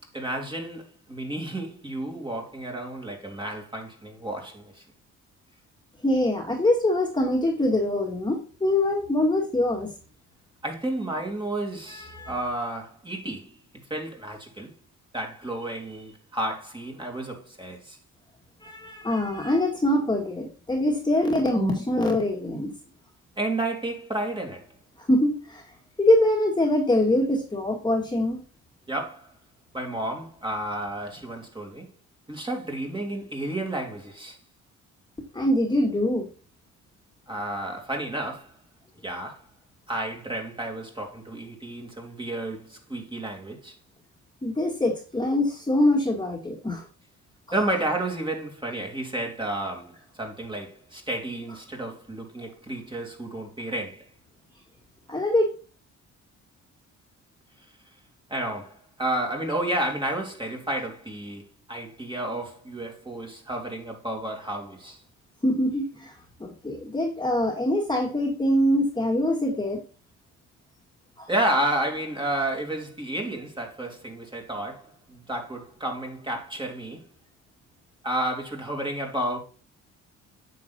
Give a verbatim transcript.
Imagine mini you walking around like a malfunctioning washing machine. Hey, at least you was committed to the role, no? Meanwhile, what was yours? I think mine was uh, E T. It felt magical. That glowing heart scene, I was obsessed. Ah, and let's not forget that you still get emotional over aliens. And I take pride in it. Did your parents ever tell you to stop watching? Yup. My mom, uh, she once told me, you'll start dreaming in alien languages. And did you do? Uh, funny enough, yeah, I dreamt I was talking to E T in some weird, squeaky language. This explains so much about you. You know, my dad was even funnier. He said um, something like steady instead of looking at creatures who don't pay rent. I love it. I know. Uh, I mean, oh yeah, I mean, I was terrified of the idea of U F Os hovering above our house. Okay. Did uh, any sci-fi thing scare you as a kid? Yeah, I I mean, uh, it was the aliens, that first thing which I thought that would come and capture me, uh, which would hovering above.